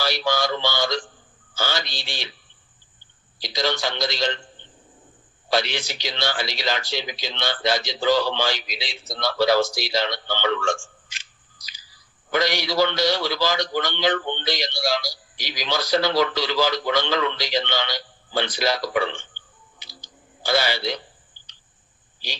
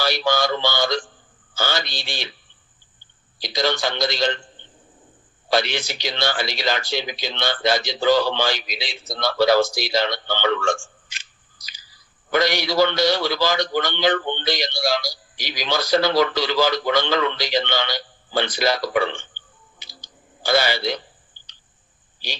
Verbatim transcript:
ആയി മാറുമാറ് ആ രീതിയിൽ ഇത്തരം സംഗതികൾ പരിഹസിക്കുന്ന അല്ലെങ്കിൽ ആക്ഷേപിക്കുന്ന, രാജ്യദ്രോഹമായി വിലയിരുത്തുന്ന ഒരവസ്ഥയിലാണ് നമ്മൾ ഉള്ളത്. ഇവിടെ ഇതുകൊണ്ട് ഒരുപാട് ഗുണങ്ങൾ ഉണ്ട് എന്നതാണ്, ഈ വിമർശനം കൊണ്ട് ഒരുപാട് ഗുണങ്ങൾ ഉണ്ട് എന്നാണ് മനസ്സിലാക്കപ്പെടുന്നത്. അതായത് ഈ